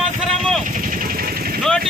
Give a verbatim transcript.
అవసరము నోటి